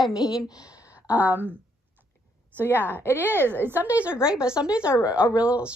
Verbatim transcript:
I mean, um, so yeah, it is. Some days are great, but some days are, are real